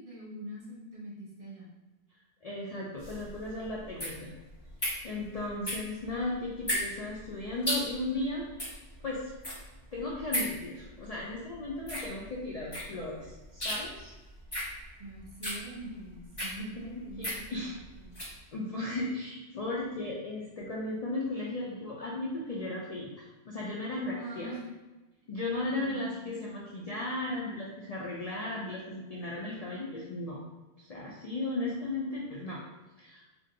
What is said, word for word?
de una se- te metiste allá. Exacto, pues algunas son la técnica. Entonces, nada, Tiki, pues estaba estudiando y un día, pues, tengo que admitir, o sea, en este momento me tengo que tirar flores, ¿sabes? Ay, sí, sí. Porque este, cuando yo estaba en el colegio, yo admito que yo era feita. O sea, yo no era gracias. Ay, Yo no era de las que se maquillaran, de las que se arreglaran, de las que se peinaran el cabello, pues no. O sea, sí, honestamente, pues no.